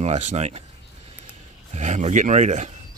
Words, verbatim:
last night. And we're getting ready to